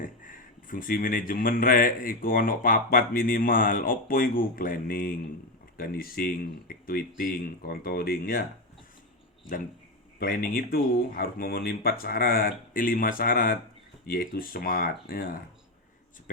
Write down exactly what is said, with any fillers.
Fungsi manajemen rek iku ono papat minimal. Opo iku? Planning, organizing, activating, controlling ya. Dan planning itu harus memenuhi empat syarat, eh, lima syarat, yaitu SMART ya.